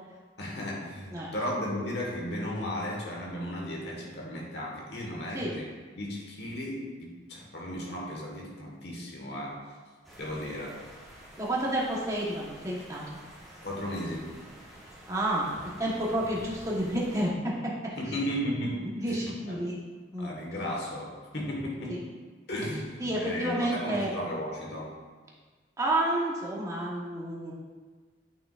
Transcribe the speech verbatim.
Eh. Però devo dire che bene o male, cioè abbiamo una dieta che ci permette anche io non è che Sì. prendo dieci chili, cioè proprio mi sono appesantito tantissimo, eh, devo dire. Da quanto tempo stai in Afghanistan? Quattro mesi. Ah, il tempo proprio giusto di mettere dieci chili. Ah, ringrazo. Sì. Sì, Eh, vabbè, come si effettivamente. trova a Washington? Ah, insomma,